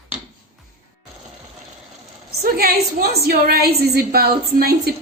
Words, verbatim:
So guys, once your rice is about ninety